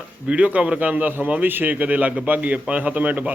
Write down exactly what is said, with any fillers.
video cover ਕਰਨ ਦਾ ਸਮਾਂ ਵੀ ਛੇ ਕੁ ਦੇ ਲਗਭਗ ਹੀ, ਪੰਜ ਸੱਤ ਮਿੰਟ